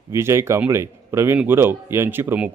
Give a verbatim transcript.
विजय कांबळे, प्रवीण गुरव यांची प्रमुख